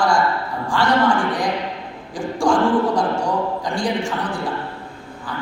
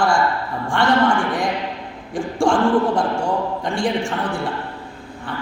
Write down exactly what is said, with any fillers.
ಭಾಗ ಮಾಡಿದರೆ ಎಷ್ಟು ಅನುರೂಪ ಬರುತ್ತೋ ಕಣ್ಣಿಗೆ ಕಾಣೋದಿಲ್ಲ.